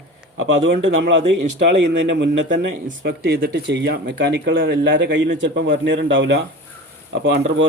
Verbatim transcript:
അപ്പോൾ അതുകൊണ്ട് നമ്മളത് ഇൻസ്റ്റാൾ ചെയ്യുന്നതിൻ്റെ മുന്നേ തന്നെ ഇൻസ്പെക്ട് ചെയ്തിട്ട് ചെയ്യാം. മെക്കാനിക്കൽ എല്ലാവരുടെ കയ്യിലും ചിലപ്പം വെർനിയർ ഉണ്ടാവില്ല. അപ്പോൾ അണ്ടർ